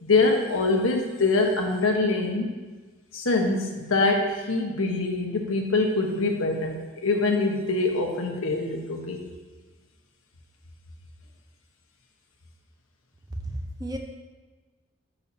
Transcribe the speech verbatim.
There always there underlying sense that he believed people could be better, even if they often failed to be.